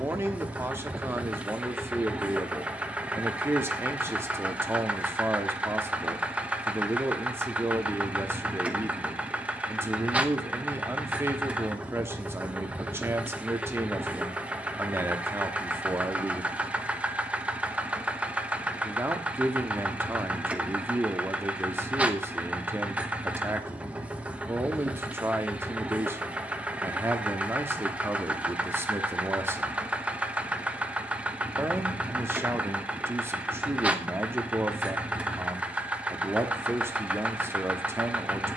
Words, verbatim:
Mourning the Pasha Khan is wonderfully agreeable, and appears anxious to atone as far as possible for the little incivility of yesterday evening, and to remove any unfavorable impressions I may perchance entertain of him on that account before I leave. Without giving them time to reveal whether they seriously intend attacking, or only to try intimidation, I have them nicely covered with the Smith and Wesson. Burn and the shouting produce a truly magical effect upon a bloodthirsty youngster of ten or